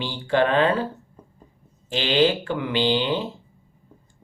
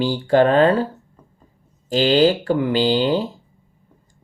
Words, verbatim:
समीकरण एक में